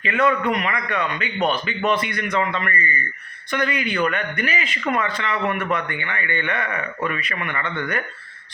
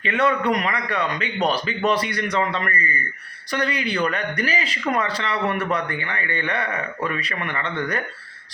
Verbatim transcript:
எல்லோருக்கும் வணக்கம். Big pass big Boss season seven Tamil. So இந்த வீடியோவில் தினேஷுக்கும் அர்ச்சனாவுக்கும் வந்து பார்த்தீங்கன்னா இடையில் ஒரு விஷயம் வந்து நடந்தது.